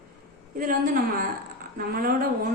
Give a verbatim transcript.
இதில் வந்து நம்ம நம்மளோட ஓன்